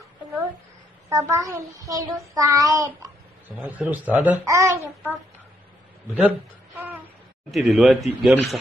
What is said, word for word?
الو صباح الخير والسعادة. صباح الخير والسعادة؟ اه يا بابا. بجد؟ اه. انت دلوقتي جايه